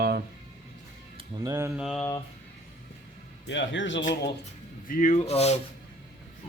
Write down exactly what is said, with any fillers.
Uh, and then, uh, yeah, here's a little view of